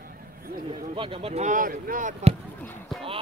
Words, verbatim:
Uwaga, Martin.